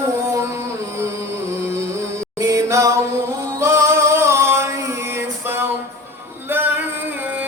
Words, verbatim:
من الله